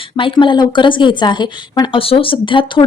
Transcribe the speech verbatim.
mic मला लवकरच घ्यायचा आहे, पण असो सध्या थोडं